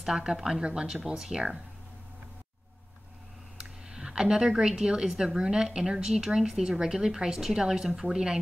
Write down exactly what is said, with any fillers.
stock up on your Lunchables here. Another great deal is the Runa energy drinks. These are regularly priced two dollars and forty-nine